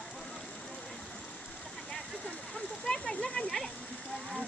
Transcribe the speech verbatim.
không có phép này nó ăn nhảy đấy.